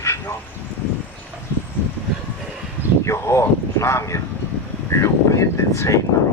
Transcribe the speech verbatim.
Його намір любити цей народ.